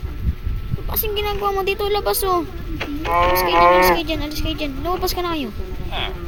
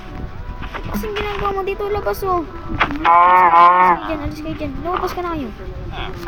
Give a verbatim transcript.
Ano kasing ginagawa mo dito? Labas oh. Alis kayo dyan, alis kayo dyan, alis kayo dyan. Lumabas ka na kayo.